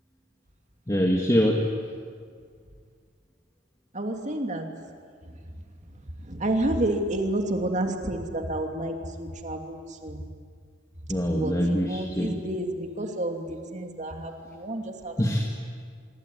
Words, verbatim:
Yeah, you say what? I was saying that I have a, a lot of other states that I would like to travel to. Oh, But like you which know, these state? days, because of the things that are happening, one just have to